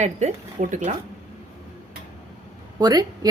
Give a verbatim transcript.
எடுத்து போட்டுக்கலாம். ஒரு